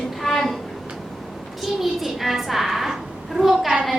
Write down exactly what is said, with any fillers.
ทุกท่านที่มีจิตอาสาร่วมกัน